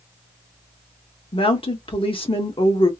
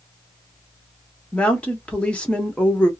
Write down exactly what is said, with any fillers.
Mounted policemen over